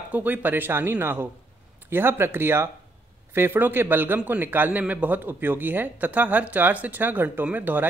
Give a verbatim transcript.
आपको कोई परेशानी ना हो। यह प्रक्रिया फेफड़ों के बलगम को निकालने में बहुत उपयोगी है तथा हर चार से छः घंटों में दोहराई